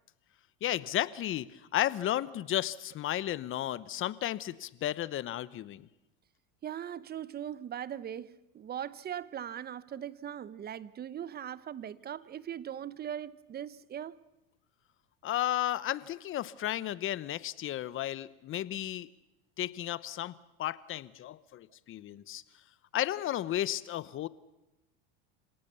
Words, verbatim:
Yeah, exactly. I've learned to just smile and nod. Sometimes it's better than arguing. Yeah, true, true. By the way, what's your plan after the exam? Like, do you have a backup if you don't clear it this year? Uh, I'm thinking of trying again next year while maybe taking up some part time job for experience. I don't want to waste a whole.